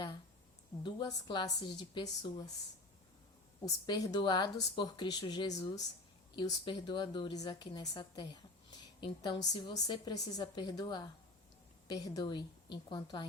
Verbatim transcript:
duas classes de pessoas: os perdoados por Cristo Jesus e os perdoadores aqui nessa terra. Então, se você precisa perdoar, perdoe enquanto ainda